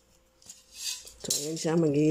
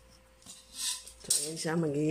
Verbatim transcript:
So, guys, ah, mag